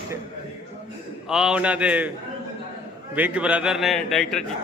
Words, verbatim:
ਆ ਉਹਨਾਂ ਦੇ ਬਿਗ ਬ੍ਰਦਰ ਨੇ ਡਾਇਰੈਕਟਰ